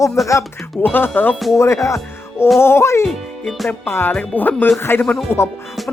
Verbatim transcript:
ปุ้มนะครับหัวเหอฟูเลยฮะโอ้ยกินเต็มป่าเลยครับว่ามือใครที่มันอวบ